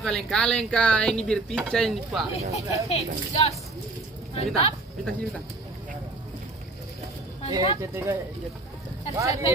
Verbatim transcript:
Kaleng-kaleng kah, ini bir pizza ini Pak. Jos. Mantap. Kita, kita sini kita. Mantap.